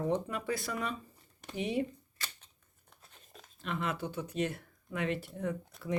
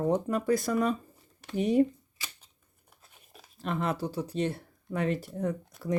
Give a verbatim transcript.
От написано. І, ага, тут от є навіть книжка.